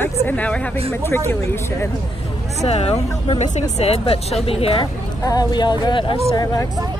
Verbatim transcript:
And now we're having matriculation. So we're missing Sid, but she'll be here. Uh, we all got our Starbucks.